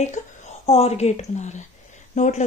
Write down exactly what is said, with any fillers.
एक और गेट बना रहा है। नोट